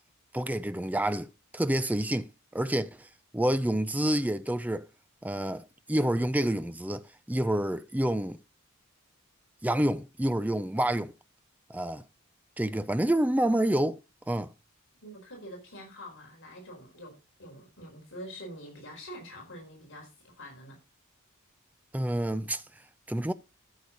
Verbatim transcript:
不给这种压力，特别随性，而且我泳姿也都是呃一会儿用这个泳姿，一会儿用仰泳，一会儿用蛙泳，呃，这个反正就是慢慢游，嗯。你有特别的偏好吗？哪一种泳泳泳姿是你比较擅长或者你比较喜欢的呢？嗯，怎么说？